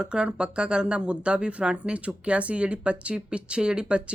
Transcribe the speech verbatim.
ਵਰਕਰਾਂ ਨੂੰ ਪੱਕਾ ਕਰਨ ਦਾ ਮੁੱਦਾ ਵੀ ਫਰੰਟ ਨੇ ਚੁੱਕਿਆ ਸੀ। ਜਿਹੜੀ ਪੱਚੀ ਪਿੱਛੇ ਜਿਹੜੀ ਪੱਚੀ